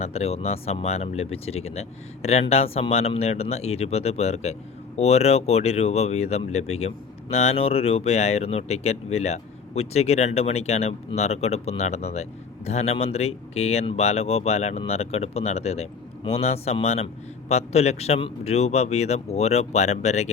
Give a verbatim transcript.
അത്ര ഒന്നാം സമ്മാനം ലഭിച്ചിരിക്കുന്നത്. രണ്ടാം സമ്മാനം നേടുന്ന ഇരുപത് പേർക്ക് ഓരോ കോടി രൂപ വീതം ലഭിക്കും. നാനൂറ് രൂപയായിരുന്നു ടിക്കറ്റ് വില. ഉച്ചയ്ക്ക് രണ്ട് മണിക്കാണ് നറുക്കെടുപ്പ് നടന്നത്. ധനമന്ത്രി കെ എൻ ബാലഗോപാലാണ് നറുക്കെടുപ്പ് നടത്തിയത്. മൂന്നാം സമ്മാനം പത്തു ലക്ഷം രൂപ വീതം ഓരോ പരമ്പരയ്ക്ക്